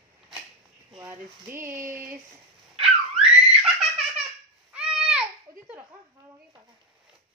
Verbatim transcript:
What is this? Oh, dito na ka. Mamagita ka.